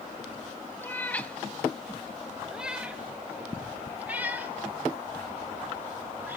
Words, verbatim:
(no speech)